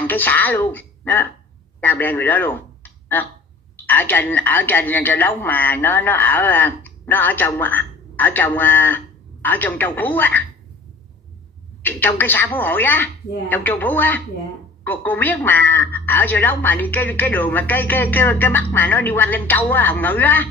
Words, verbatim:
cái xã luôn đó, chào bèn người đó luôn đó. Ở trên ở trên Châu Đốc mà nó nó ở nó ở trong ở trong ở trong Châu Phú á, trong cái xã Phú Hội á, yeah. trong Châu Phú á, yeah. cô cô biết mà ở Châu Đốc mà đi cái cái đường mà cái cái cái cái bắc mà nó đi qua Lên Châu á, Hồng Ngự á.